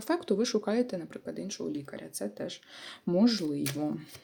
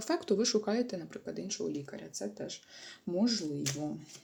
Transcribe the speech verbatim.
факту ви шукаєте, наприклад, іншого лікаря. Це теж можливо.